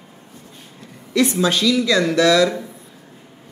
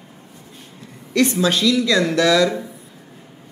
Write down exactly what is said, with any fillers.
इस मशीन के अंदर